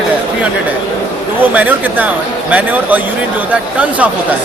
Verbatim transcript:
है three hundred है, तो वो मैन्योर कितना है, मैन्योर और यूरिन जो होता है टन साफ होता है।